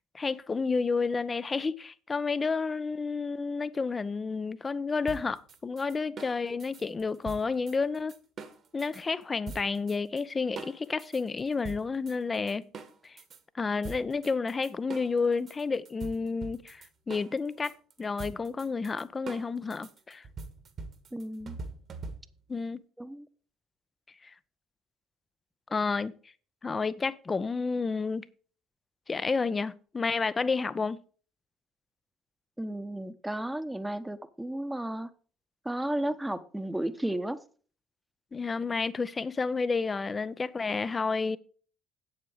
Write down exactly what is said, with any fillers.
Thấy cũng vui vui, lên đây thấy có mấy đứa nói chung là có có đứa hợp, cũng có đứa chơi nói chuyện được, còn có những đứa nó nó khác hoàn toàn về cái suy nghĩ, cái cách suy nghĩ với mình luôn á, nên là ờ, nói, nói chung là thấy cũng vui vui, thấy được ừm, nhiều tính cách, rồi cũng có người hợp, có người không hợp. Ừm. Ừm, đúng. Ờ, thôi chắc cũng trễ rồi nhờ. Mai bà có đi học không? Ừm, có, ngày mai tôi cũng ờ, có lớp học buổi chiều á. Dạ, mai tôi sáng sớm phải đi rồi nên chắc là thôi